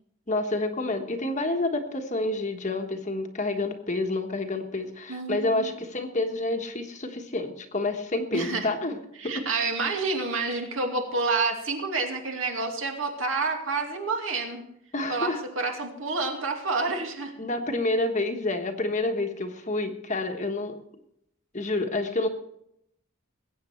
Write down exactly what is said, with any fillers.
Nossa, eu recomendo. E tem várias adaptações de Jump, assim, carregando peso, não carregando peso. Mas eu acho que Hum. sem peso já é difícil o suficiente. Comece sem peso, tá? Ah, eu imagino, imagino que eu vou pular cinco vezes naquele negócio e já vou estar quase morrendo. Com o coração pulando pra fora já. Na primeira vez, é. A primeira vez que eu fui, cara, eu não. Juro, acho que eu não.